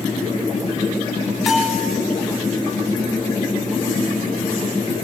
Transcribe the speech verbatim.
(no speech)